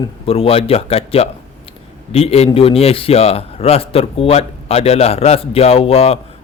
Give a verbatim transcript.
berwajah kacak. Di Indonesia, ras terkuat adalah ras Jawa